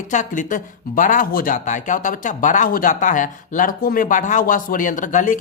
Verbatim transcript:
अपेक्षाकृत बड़ा हो जाता है। क्या होता है बच्चा? बड़ा हो जाता है। लड़कों में बढ़ा हुआ स्वरयंत्र गले